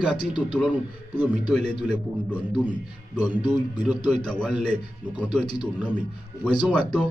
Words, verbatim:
Gati to tolonu pudo mito ele dule pour ndondumi dondo biroto itawanle no konto etito nami wezon wato